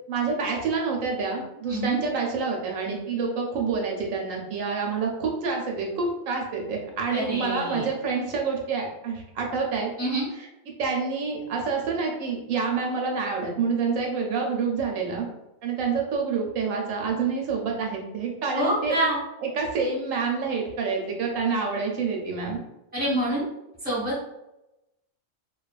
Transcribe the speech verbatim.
माझ्या बॅचला नव्हत्या त्या, हं, हं. दुसऱ्यांच्या बॅचला होत्या आणि ती लोकं खूप बोलायचे त्यांना, की "यार आम्हाला खूप त्रास देते, खूप त्रास देते." आणि मला माझ्या अरे! फ्रेंड्सच्या गोष्टी आ आठ आठवतायत, हं, हं. की त्यांनी असं असतं ना, की या मॅम मला नाही आवडत म्हणून त्यांचा एक वेगळा ग्रुप झालेला आणि त्यांचा तो ग्रुप तेव्हाचा अजूनही सोबत आहेत ते. कारण हो ते का? एका सेम मॅमला हेट करायचे किंवा त्यांना आवडायची नाही ती मॅम. अरे म्हणून? सोबत